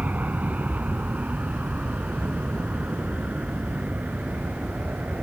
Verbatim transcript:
(no speech)